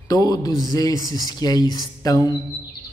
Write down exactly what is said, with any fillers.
todos esses que aí estão